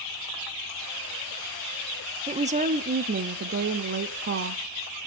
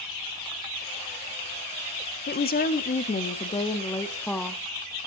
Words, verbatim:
It was early evening of a day in the late fall.